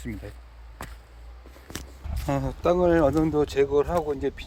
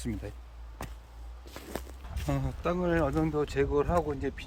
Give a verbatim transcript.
있습니다. 아, 땅을 어느 정도 제거를 하고 이제